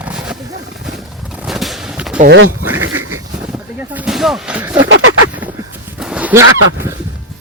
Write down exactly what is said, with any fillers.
Oo. Matigas ang ulo.